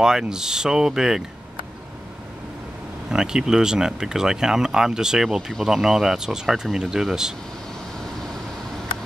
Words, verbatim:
widens so big, and I keep losing it because I can't. I'm, I'm disabled. People don't know that, so it's hard for me to do this.